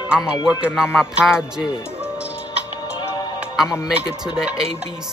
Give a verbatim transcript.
I'm working on my project. I'ma make it to the A B C.